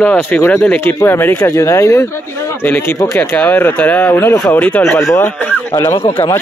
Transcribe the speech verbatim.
Las figuras del equipo de América United, el equipo que acaba de derrotar a uno de los favoritos, al Balboa. Hablamos con Camacho.